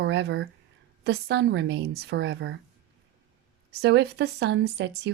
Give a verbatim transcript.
forever, the sun remains forever. So if the sun sets you